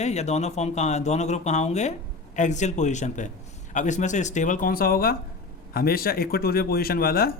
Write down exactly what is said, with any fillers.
या दोनों फॉर्म कहाँ, दोनों ग्रुप कहाँ होंगे, एक्सियल पोजीशन पे। अब इसमें से स्टेबल कौन सा होगा, हमेशा इक्वेटोरियल पोजीशन वाला